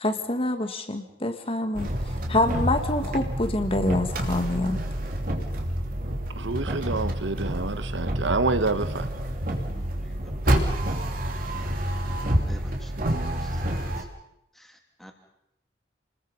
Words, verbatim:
خسته نباشین، بفرمایید. همتون خوب بودین غیر از کامیان. روی خیلی آنفیره، همه رو شهر کرد. اما یه در بفرم